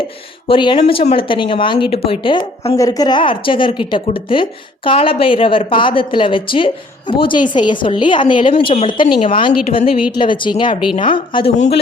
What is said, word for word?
ஒரு எலுமிச்சம்பழத்தை நீங்கள் வாங்கிட்டு போயிட்டு அங்கே இருக்கிற அர்ச்சகர்கிட்ட கொடுத்து காலபைரவர் பாதத்தில் வச்சு பூஜை செய்ய சொல்லி அந்த எலுமிச்சம்பழத்தை நீங்கள் வாங்கிட்டு வந்து வீட்டில் வச்சிங்க அப்படின்னா அது உங்களுக்கு